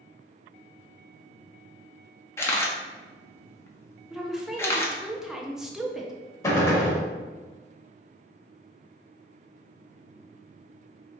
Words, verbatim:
But I'm afraid I was tongue-tied and stupid.